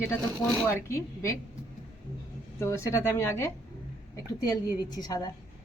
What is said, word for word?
যেটা তো করবো আর কি বেক, তো সেটাতে আমি আগে একটু তেল দিয়ে দিচ্ছি সাদা।